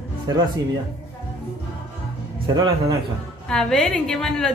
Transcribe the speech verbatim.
Cerrá así, mirá. Cerrá las naranjas. A ver, ¿en qué mano lo